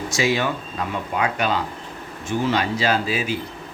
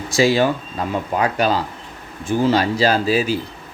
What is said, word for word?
நிச்சயம் நம்ம பார்க்கலாம். ஜூன் அஞ்சாம் தேதி